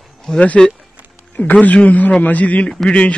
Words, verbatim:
ودا سي ګرځو نور مزید ویډیو